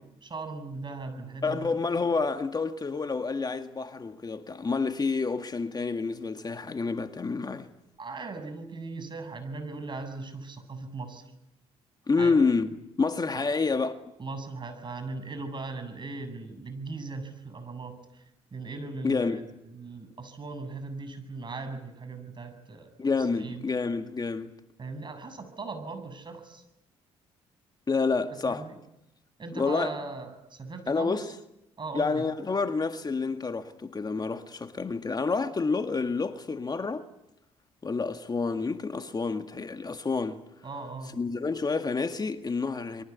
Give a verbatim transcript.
شرم، دهب، الحتت طب دي. امال هو انت قلت هو لو قال لي عايز بحر وكده بتاع، امال في اوبشن تاني بالنسبه لسائح اجنبي هتعمل معايا؟ عادي، ممكن يجي سائح أجنبي يقول لي عايز أشوف ثقافة مصر. عادي. امم مصر الحقيقيه بقى. مصر ح- فهننقله بقى للإيه لل- للجيزة نشوف الأهرامات، ننقله لل- جامد للأسوان والحتت دي يشوف المعابد والحاجات بتاعت جامد الصعيد. جامد جامد. فاهمني، على حسب طلب برضه الشخص. لا لا أنت صح. فاهمني. أنت والله بقى سافرت انا بره؟ بص، اه قول يعني لي. يعتبر نفس اللي انت رحته كده، ما رحتش اكتر من كده. انا رحت اللو- الاقصر مره، ولا اسوان، يمكن اسوان، متهيألي اسوان. اه بس من اه. زمان شويه فناسي النهر هنا.